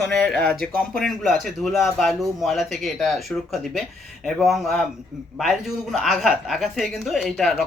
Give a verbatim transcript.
যে কম্পোনেন্টগুলো আছে ধুলা বালু ময়লা থেকে এটা সুরক্ষা দিবে এবং বাইরে যদি কোনো আঘাত আঘাত থেকে কিন্তু এইটা